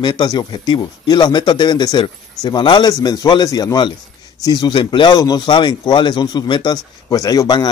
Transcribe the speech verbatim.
metas y objetivos. Y las metas deben de ser semanales, mensuales y anuales. Si sus empleados no saben cuáles son sus metas, pues ellos van a